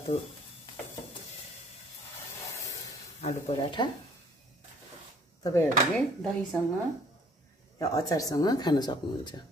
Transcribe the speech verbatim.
तो आलु पराठा तपाईहरुले दहीसँग या अचारसँग खान सक्नुहुन्छ।